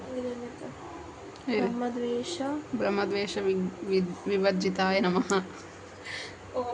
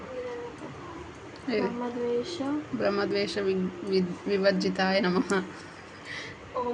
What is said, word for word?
బ్రహ్మద్వేష బ్రహ్మద్వేష వివర్జితాయ నమః.